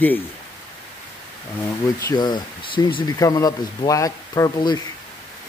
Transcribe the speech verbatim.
D, uh, which uh, seems to be coming up as black, purplish.